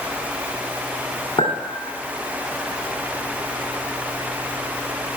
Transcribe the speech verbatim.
(no speech)